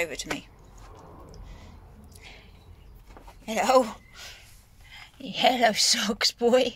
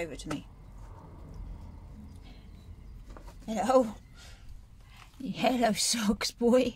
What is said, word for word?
over to me. Hello. Hello, socks boy.